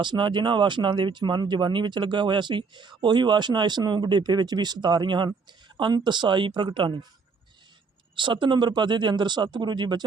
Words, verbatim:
ਵਾਸਨਾ ਜਿਨ੍ਹਾਂ ਵਾਸਨਾ ਦੇ ਵਿੱਚ ਮਨ ਜਵਾਨੀ ਵਿੱਚ ਲੱਗਾ ਹੋਇਆ ਸੀ, ਉਹੀ ਵਾਸਨਾ ਇਸ ਨੂੰ ਬੁਢੇਪੇ ਵਿੱਚ ਵੀ ਸਤਾ ਰਹੀਆਂ ਹਨ। ਅੰਤ ਸਾਈ ਪ੍ਰਗਟਾਣੀ। ਸੱਤ ਨੰਬਰ ਪਦੇ ਦੇ ਅੰਦਰ ਸਤਿਗੁਰੂ ਜੀ ਬਚਨ